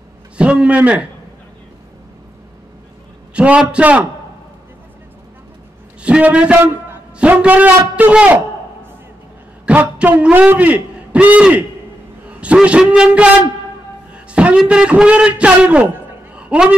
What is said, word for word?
성매매, 조합장, 수협회장 선거를 앞두고 각종 로비, 비리, 수십 년간 상인들의 고열을 자르고